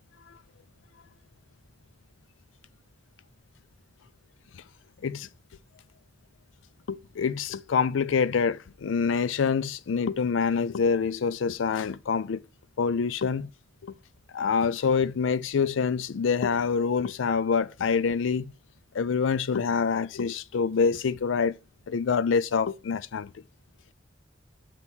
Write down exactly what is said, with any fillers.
It's it's complicated. Nations need to manage their resources and compli pollution. Uh, so it makes you sense they have rules, have, but ideally, everyone should have access to basic right regardless of nationality.